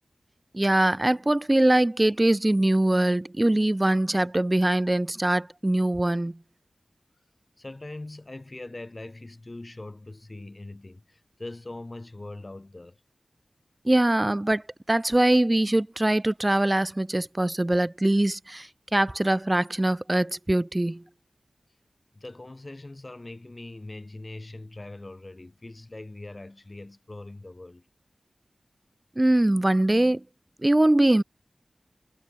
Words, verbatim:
Yeah, airport feel like gateways to new world. You leave one chapter behind and start new one. Sometimes I fear that life is too short to see anything. There's so much world out there. Yeah, but that's why we should try to travel as much as possible, at least capture a fraction of Earth's beauty. The conversations are making me imagination travel already. Feels like we are actually exploring the world. Mm, one day we won't be